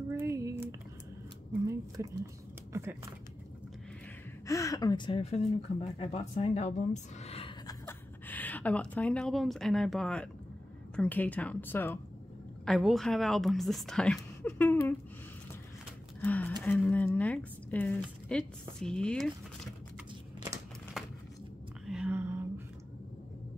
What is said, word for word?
Raid. Oh my goodness. Okay. I'm excited for the new comeback. I bought signed albums. I bought signed albums and I bought from K-Town. So I will have albums this time. And then next is ITZY.